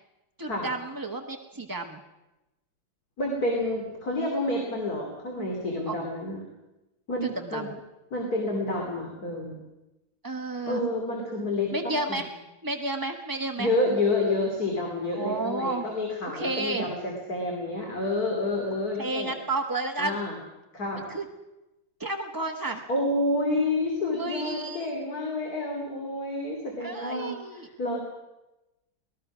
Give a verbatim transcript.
จุดค่ะดำหรือว่าเม็ดสีดมันเป็นเขาเรียกว่าเม็ดมันเหรอข้างในสีำอ๋อดำๆนั้นอ่ะมันจุดมันดำมันเป็นดำๆอ่ะเออๆเอเอออมันคือเมล็ดเม็ดเยอะไหมปะคะเม็ดเยอะไหมเม็ดเยอะไหมเยอะเยอะเยอะสีดำเยอะอ๋อเลยข้างในก็มีขาโอเควแล้วก็มีดำแซมๆเนี้ยเออเออเออโอเคนั่นแหละงั้นตอบเลยแล้วอ่ากันค่ะมันคือแก้วมังกรค่ะโอ้ยสุดเฮ้ยยอดเก่งมากเลยแอมโอ้ยแสดเอ้งว่ายเรา